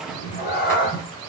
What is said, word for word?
(no speech)